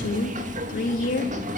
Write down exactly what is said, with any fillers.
two, three years.